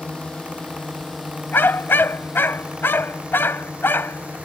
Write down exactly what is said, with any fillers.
(no speech)